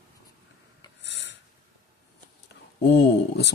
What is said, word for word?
Oh, this